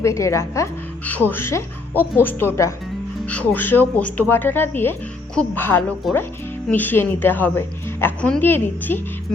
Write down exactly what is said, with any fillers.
বেটে রাখা সর্ষে ও পোস্তটা সর্ষে ও পোস্ত বাটাটা দিয়ে খুব ভালো করে মিশিয়ে নিতে হবে। এখন দিয়ে দিচ্ছি